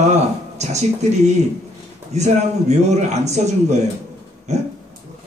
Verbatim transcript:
자식들이 이 사람은 외어를 안 써준 거예요. 에?